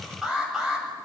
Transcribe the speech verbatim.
(no speech)